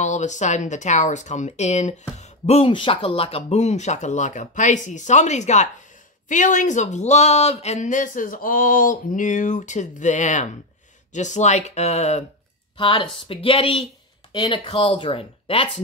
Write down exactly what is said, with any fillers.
All of a sudden, the towers come in. Boom, shakalaka, boom, shakalaka. Pisces, somebody's got feelings of love, and this is all new to them. Just like a pot of spaghetti in a cauldron. That's